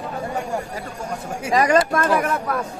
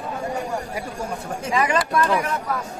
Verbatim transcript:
এক লাখ পাঁচ এক লাখ পাঁচ